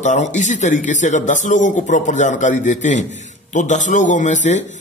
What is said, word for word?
बता रहा हूं। इसी तरीके से अगर दस लोगों को प्रॉपर जानकारी देते हैं तो दस लोगों में से